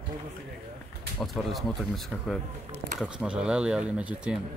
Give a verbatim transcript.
Otvorili smo utakmicu kako, je, kako smo želeli, ali međutim